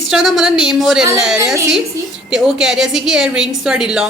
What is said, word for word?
sister ਦਾ ਮਤਲਬ ਨੇਮ ਹੋਰ ਲੈ ਰਿਹਾ ਸੀ ਤੇ ਉਹ ਕਹਿ ਰਿਹਾ ਸੀ ਕਿ ਇਹ ਰਿੰਗਸ ਤੁਹਾਡੀ ਲੌਂਗ